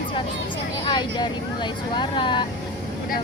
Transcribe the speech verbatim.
seratus persen A I dari mulai suara, udah